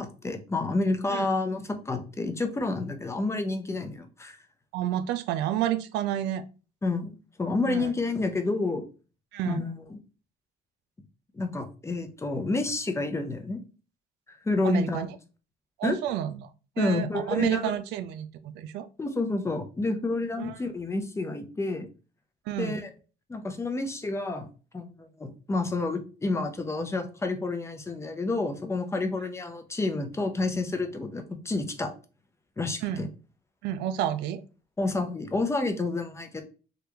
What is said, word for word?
あって、まあ、アメリうん。カのサッカーって一応プロなんだけど、あんまり人気ないのよ。あ、ま、確かにあんまり聞かないね。うん、そう、あんまり人うん。気ないんだけど、うん。あの、なんか、えっと、メッシがいるんだよね。フロアメリカに？リダの。ん？あ、そうなんだ。へうん、え、フあ、アメリカロリダののチームにってことでしょ？そうそうそうそう。で、フロリダのチームにメッシがいて、うん。で、なんかそのメッシが、あの、まあその、う今ちょっと私はカリフォルニアに住んでんだけど、そこのカリフォルニアのチームと対戦するってことでこっちに来たらしくて。うん。うん、大騒ぎ？大騒ぎ。大騒ぎってことでもないけ